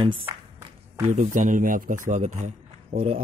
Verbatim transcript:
Friends, YouTube channel में आपका स्वागत है। और